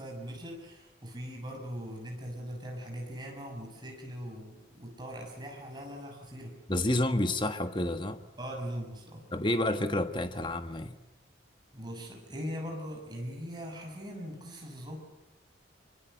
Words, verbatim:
الميشن، وفي برضو ان انت تقدر تعمل حاجات ياما وموتوسيكل و... وتطور اسلحه. لا لا لا، خطيره. بس دي زومبيز صح وكده صح؟ اه دي زومبيز اه. طب ايه بقى الفكرة بتاعتها العامة يعني؟ بص هي برضو يعني هي حرفيا قصه الزومبي.